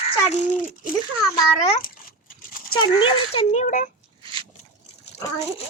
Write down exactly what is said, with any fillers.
ചട്നി, ഇത് സാമ്പാറ്. ചട്നി ഇവിടെ, ചട്നി ഇവിടെ.